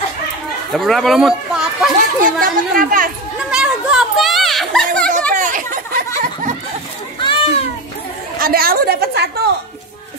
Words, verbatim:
Dapat berapa lo, Mut? Papa dapat berapa? enam ewu gope. enam ewu gope. Adek Alu dapat satu.